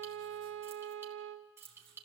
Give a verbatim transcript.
(no speech)